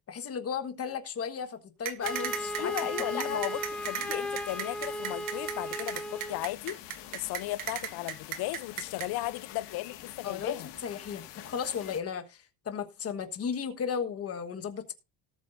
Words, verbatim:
بحيث ان جوه متلج شويه، فبتضطري بقى ان انت ايوه ساعات ايوه، لا ما تفتحيها. هو بصي يا صديقي، انت بتعمليها كده في الميكرويف، بعد كده بتحطي عادي الصينيه بتاعتك على البوتاجاز وتشتغليها عادي جدا كانك لسه اه لو انت جايباها. بتسيحيها، طب خلاص والله انا، طب ما ت- ما تجيلي وكده و- ونظبط